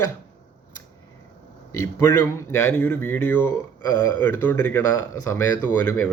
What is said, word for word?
ഇപ്പോഴും ഞാൻ ഈ ഒരു വീഡിയോ എടുത്തുകൊണ്ടിരിക്കുന്ന സമയത്ത് പോലും